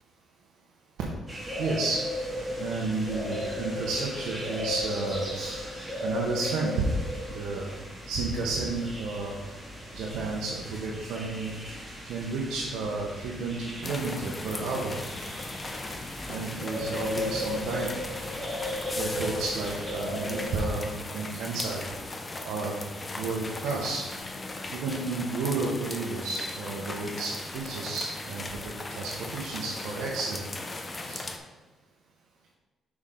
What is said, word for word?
Yes, and uh, infrastructure is uh, another strength. The Shinkansen, uh, Japan's bullet train, can reach uh, fifteen kilometers per hour and is always on time. Airports like uh, Narita and Kansai are world class. Even in rural areas, uh, the rates of bridges and public transportations are excellent.